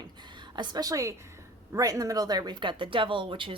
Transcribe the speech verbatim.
Especially right in the middle there, we've got the devil, which is